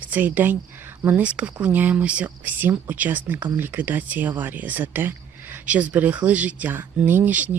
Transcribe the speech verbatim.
В цей день ми низько вклоняємося всім учасникам ліквідації аварії за те, що зберегли життя нинішніх